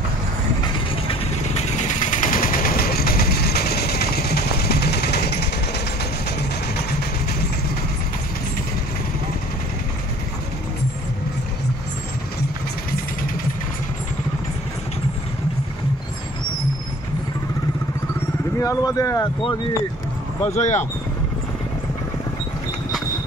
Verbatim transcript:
Ini alwa de kodi bazoyam.